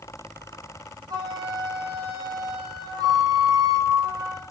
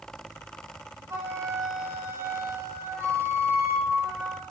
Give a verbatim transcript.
(no speech)